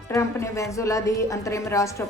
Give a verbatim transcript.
Trump ਨੇ Venezuela ਦੀ ਅੰਤਰਿਮ ਰਾਸ਼ਟਰਪਤੀ